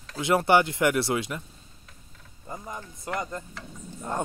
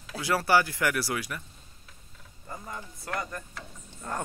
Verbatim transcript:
O João tá de férias hoje, né? Tá nada, suado, né? Ah,